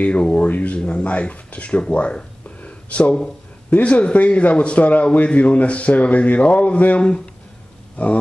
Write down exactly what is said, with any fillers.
needle or using a knife to strip wire. So these are the things I would start out with. You don't necessarily need all of them.